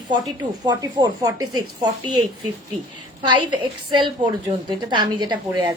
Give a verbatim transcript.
forty-two, forty-four, forty-six, forty-eight, fifty, five X L পর্যন্ত। এটা তো আমি যেটা পরে